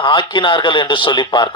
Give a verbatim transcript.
ஆக்கினார்கள் என்று சொல்லி பார்க்கிறோம்.